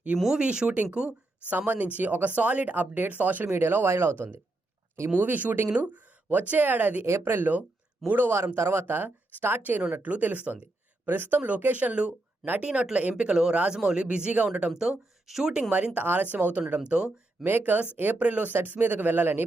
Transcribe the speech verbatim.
ఈ మూవీ షూటింగ్కు సంబంధించి ఒక సాలిడ్ అప్డేట్ సోషల్ మీడియాలో వైరల్ అవుతుంది. ఈ మూవీ షూటింగ్ను వచ్చే ఏడాది ఏప్రిల్లో మూడో వారం తర్వాత స్టార్ట్ చేయనున్నట్లు తెలుస్తోంది. ప్రస్తుతం లొకేషన్లు, నటీనటుల ఎంపికలో రాజమౌళి బిజీగా ఉండటంతో షూటింగ్ మరింత ఆలస్యం అవుతుండటంతో మేకర్స్ ఏప్రిల్లో సెట్స్ మీదకు వెళ్లాలని